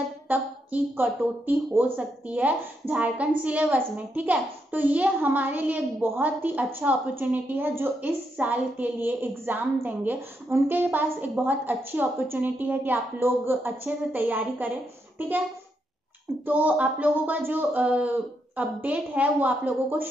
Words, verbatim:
तक की कटौती हो सकती है झारखंड सिलेबस में, ठीक है। तो ये हमारे लिए एक बहुत ही अच्छा अपॉर्चुनिटी है, जो इस साल के लिए एग्जाम देंगे उनके पास एक बहुत अच्छी अपॉर्चुनिटी है कि आप लोग अच्छे से तैयारी करें, ठीक है। तो आप लोगों का जो अपडेट है वो आप लोगों को